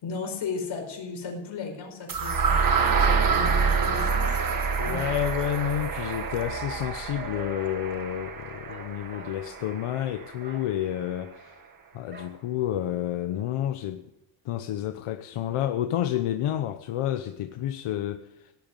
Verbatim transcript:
Non, c'est ça tue ça nous plaigue, hein, ça tue ça tue l'innocence. Ouais, ouais, non, puis j'étais assez sensible euh, au niveau de l'estomac et tout, et euh, ah, du coup, euh, non, j'ai dans ces attractions-là, autant j'aimais bien voir, tu vois, j'étais plus euh,